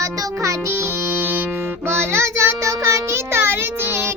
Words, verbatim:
যত খাটি বলো যত খাটি তার চেয়ে